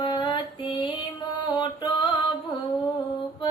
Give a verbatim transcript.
પતિ મોટો ભૂપ